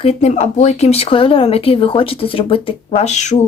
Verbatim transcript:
блакитним або якимось кольором, який ви хочете зробити вашу